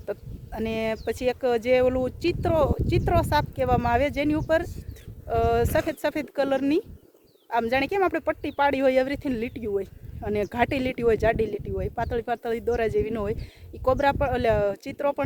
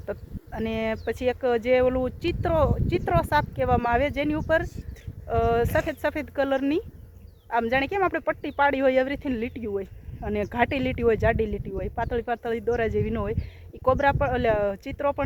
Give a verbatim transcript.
અને પછી એક જે ઓલું ચિત્રો ચિત્રો સાપ કહેવામાં આવે, જેની ઉપર સફેદ સફેદ કલરની આમ જાણે કેમ આપણે પટ્ટી પાડી હોય એવરીથિંગ લીટ્યું હોય, અને ઘાટી લીટી હોય, જાડી લીટી હોય, પાતળી પાતળી દોરા જેવી ન હોય. એ કોબરા પણ એટલે ચિત્રો પણ